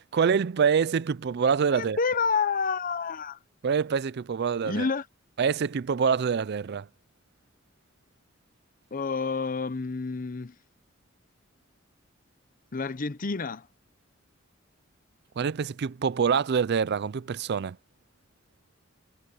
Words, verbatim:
Qual è il paese più popolato della Terra? Evviva! Qual è il paese più popolato della Terra? Il Paese più popolato della Terra. ehm, l'Argentina. Qual è il paese più popolato della Terra, con più persone?